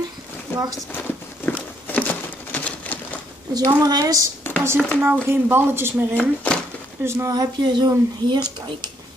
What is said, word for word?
Wacht. Het jammer is, er zitten nou geen balletjes meer in. Dus nou heb je zo'n, hier, kijk.